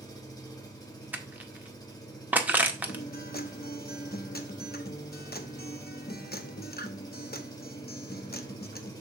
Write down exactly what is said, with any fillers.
(no speech)